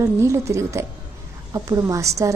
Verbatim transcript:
నీళ్లు తిరుగుతాయి. అప్పుడు మాస్టర్